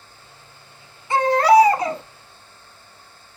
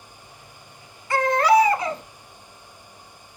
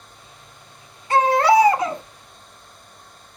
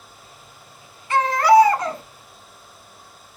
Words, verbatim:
(no speech)